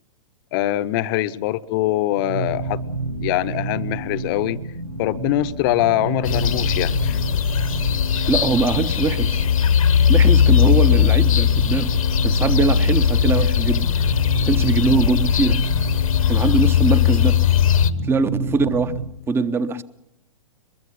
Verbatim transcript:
آآ محرز برضه حط يعني أهان محرز أوي، فربنا يستر على عمر مرموش يعني. لأ هو ما أهانش محرز، محرز كان هو اللي اللعيب في دماغه، كان ساعات بيلعب حلو ساعات يلعب وحش جدًا، ما كانش بيجيب لهم أجوان كتيرة، كان عنده ناس في المركز ده، طلع له فودن مرة واحدة، فودن ده من أحسن